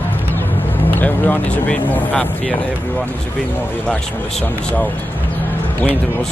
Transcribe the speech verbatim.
Everyone is a bit more happier, everyone is a bit more relaxed when the sun is out. Winter was